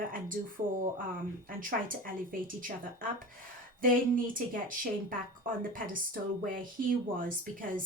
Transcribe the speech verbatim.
and do for um, and try to elevate each other up. They need to get Shane back on the pedestal where he was, because